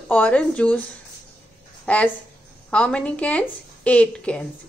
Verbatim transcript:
Orange juice has how many cans? eight cans.